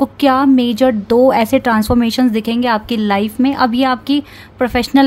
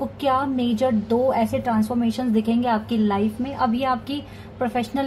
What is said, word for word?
आपको क्या मेजर दो ऐसे ट्रांसफॉर्मेशंस दिखेंगे आपकी लाइफ में। अब ये आपकी प्रोफेशनल